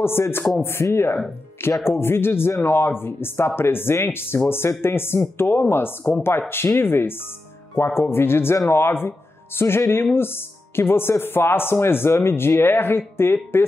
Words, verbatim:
Você desconfia que a covid dezenove está presente, se você tem sintomas compatíveis com a covid dezenove, sugerimos que você faça um exame de R T P